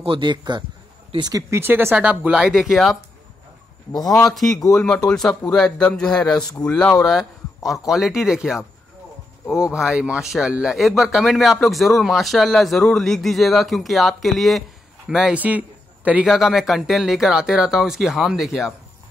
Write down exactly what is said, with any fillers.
को देखकर। तो इसकी पीछे का साइड आप गुलाई देखिए, आप बहुत ही गोल मटोल सा पूरा एकदम जो है रसगुल्ला हो रहा है। और क्वालिटी देखिए आप, ओ भाई माशाल्लाह। एक बार कमेंट में आप लोग जरूर माशाल्लाह जरूर लिख दीजिएगा, क्योंकि आपके लिए मैं इसी तरीका का मैं कंटेंट लेकर आते रहता हूँ। इसकी हाम देखिए आप,